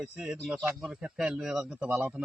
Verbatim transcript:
এসে তুমি পাক করে খেত খাই লয়ে আজকে তো ভালো